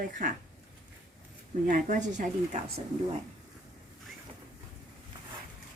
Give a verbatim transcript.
เลยค่ะคุณยายก็จะใช้ดินเก่าเสริมด้วย